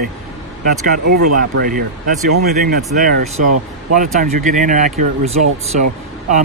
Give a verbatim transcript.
that's got overlap right here. That's the only thing that's there. So a lot of times you get inaccurate results. So